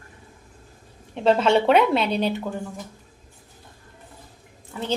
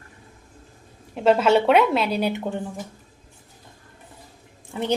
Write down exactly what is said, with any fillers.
এবার ভালো করে ম্যারিনেট করে নেব। আমি